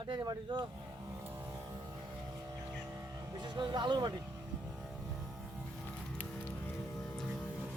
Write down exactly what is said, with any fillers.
মাটি মাটি তো বিশেষ করে আলুর মাটি